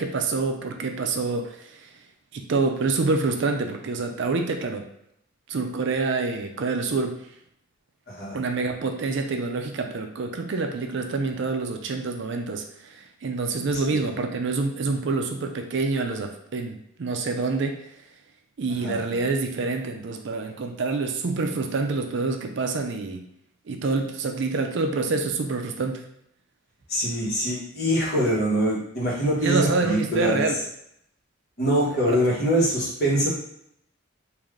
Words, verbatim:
qué pasó, por qué pasó y todo, pero es súper frustrante porque, o sea, ahorita, claro, Surcorea, eh, Corea del Sur, ajá, una megapotencia tecnológica, pero creo que la película está ambientada en los ochentas, noventas, entonces no es lo mismo, aparte no es un, es un pueblo súper pequeño, a los, en no sé dónde, y ajá, la realidad es diferente, entonces para encontrarlo es súper frustrante los procesos que pasan y, y todo el, o sea, literal, todo el proceso es súper frustrante. Sí, sí, hijo de no, imagino que... Ya no saben una historia real. No, cabrón, imagino el suspenso